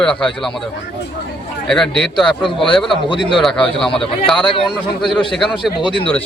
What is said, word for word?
রাখা হয়েছিল আমাদের ওখানে। একটা ডেট তো অ্যাপ্রোচ বলা যাবে না, বহুদিন ধরে রাখা হয়েছিল আমাদের ওখানে। তার আগে অন্য সংস্থা ছিল, সেখানেও সে বহুদিন ধরে